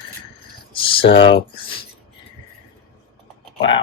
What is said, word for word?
So, wow.